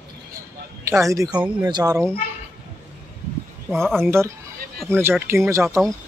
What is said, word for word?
क्या ही दिखाऊं, मैं जा रहा हूँ वहाँ अंदर, अपने जेट किंग में जाता हूँ।